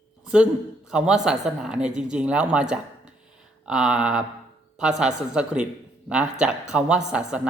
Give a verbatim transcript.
ซึ่งคำว่าศาสนาเนี่ยจริงๆแล้วมาจากภาษาสันสกฤตนะจากคำว่าศาสนา